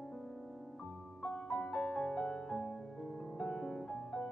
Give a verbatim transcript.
(no speech)